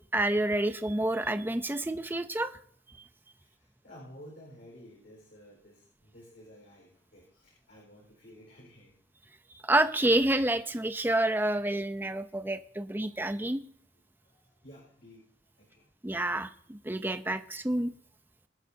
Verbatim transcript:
Are you ready for more adventures in the future? Yeah, more than ready. This uh, this this is a guide. Okay, I want to feel it again. Okay, let's make sure uh, we'll never forget to breathe again. Yeah, deal. Actually. Yeah, we'll get back soon.